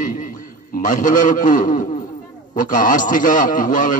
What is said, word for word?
మహిళలకు ఒక ఆస్తిగా ఇవ్వాలని